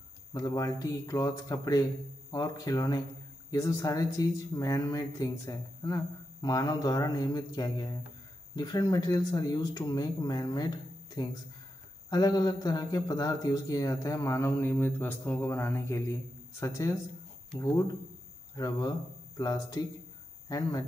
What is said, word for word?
मतलब बाल्टी, क्लॉथ, कपड़े और खिलौने, ये सब सारे चीज़ मैन मेड थिंग्स हैं, है ना, मानव द्वारा निर्मित किया गया है। Different materials are use to make man made things, अलग अलग तरह के पदार्थ यूज़ किए जाते हैं मानव निर्मित वस्तुओं को बनाने के लिए, such as would, rubber, plastic and